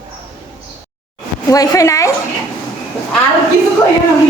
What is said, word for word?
wifi নাই আর কিছু কই না